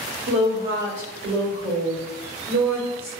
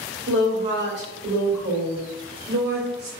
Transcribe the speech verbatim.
blow hot, blow cold, north,